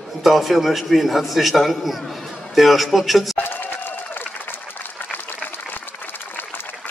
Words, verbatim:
Und dafür möchten wir Ihnen herzlich danken. Der Sportschütze